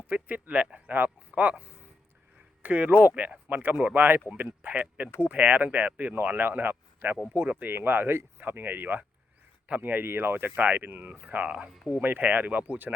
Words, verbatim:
ฟิตๆแหละนะครับก็คือโลกเนี่ยมันกำหนดว่าให้ผมเป็นแพ้เป็นผู้แพ้ตั้งแต่ตื่นนอนแล้วนะครับแต่ผมพูดกับตัวเองว่าเฮ้ยทำยังไงดีวะทำยังไงดีเราจะกลายเป็นผู้ไม่แพ้หรือว่าผู้ชนะ